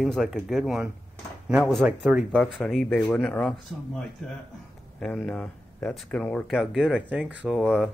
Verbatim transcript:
Seems like a good one. And that was like thirty bucks on eBay, wasn't it, Ross? Something like that. And uh, that's going to work out good, I think. So uh,